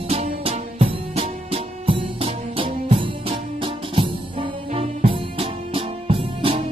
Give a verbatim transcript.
(no speech)